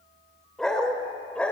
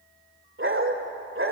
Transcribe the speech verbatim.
(no speech)